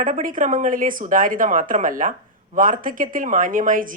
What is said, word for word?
നടപടിക്രമങ്ങളിലെ സുതാര്യത മാത്രമല്ല, വാർദ്ധക്യത്തിൽ മാന്യമായി